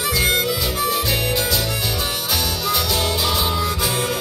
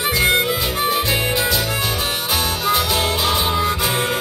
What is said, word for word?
(no speech)